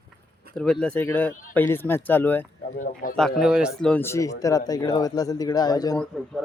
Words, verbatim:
तर बघितलं असेल इकडे पहिलीच मॅच चालू आहे टाकण्यावर लोणशी. तर आता इकडे बघितलं असेल तिकडे आयोजन